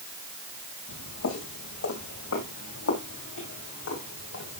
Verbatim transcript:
(no speech)